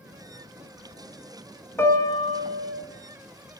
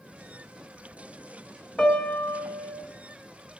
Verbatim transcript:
(no speech)